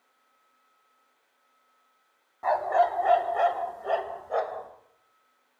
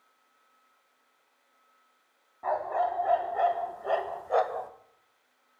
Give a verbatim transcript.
(no speech)